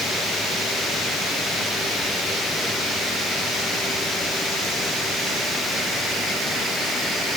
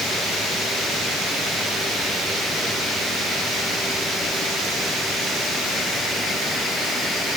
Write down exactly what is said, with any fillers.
(no speech)